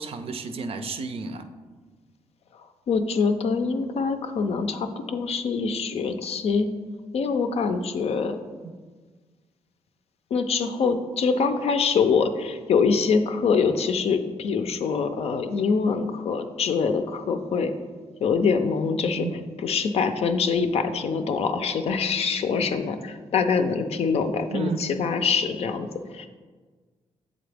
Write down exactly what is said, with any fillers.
长的时间来适应啊？我觉得应该可能差不多是一学期，因为我感觉那之后就是刚开始我有一些课，尤其是比如说呃英文课之类的课会有一点懵，就是不是百分之一百听得懂老师在说什么，大概能听懂百分之七八十这样子。